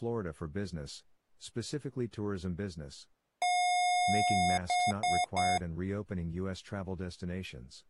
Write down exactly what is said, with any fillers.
Florida for business, specifically tourism business. Making masks not required and reopening U S travel destinations.